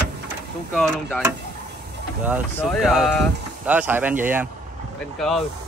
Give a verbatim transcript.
Xuống cơ luôn trời. Rồi, xuống cơ. Đó xài bên gì em? Bên cơ.